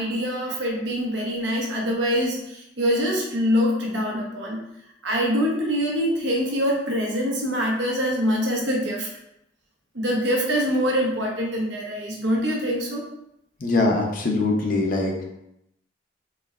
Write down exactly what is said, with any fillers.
idea of it being very nice. Otherwise, you're just looked down upon. I don't really think your presence matters as much as the gift. The gift is more important in their eyes. Don't you think so? Yeah, absolutely. Like